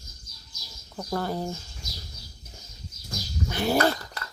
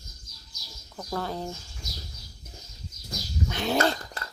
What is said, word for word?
คกน้อยไปเลย